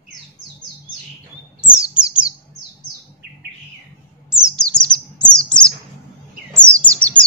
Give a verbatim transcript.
(no speech)